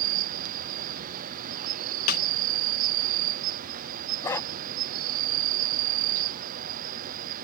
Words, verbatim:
(no speech)